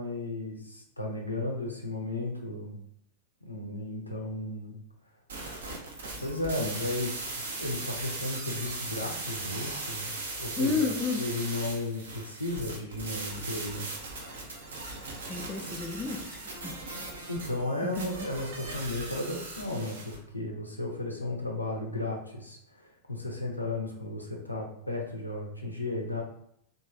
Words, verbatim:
Mas tá negando esse momento, então... Pois é, mas ele tá prestando serviço grátis disso, ou seja, hum, ele não precisa de dinheiro dele. Ele precisa de dinheiro. Então é uma situação bem paradoxal, porque você oferecer um trabalho grátis com sessenta anos, quando você está perto de atingir a idade,